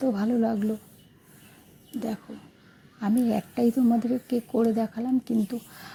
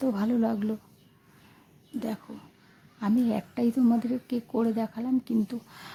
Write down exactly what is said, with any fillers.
ভালো লাগলো। দেখো আমি একটাই তোমাদেরকে করে দেখালাম, কিন্তু